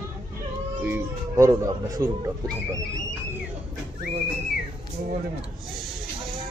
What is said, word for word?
ওই বড়টা আপনার শুরুটা প্রথমটা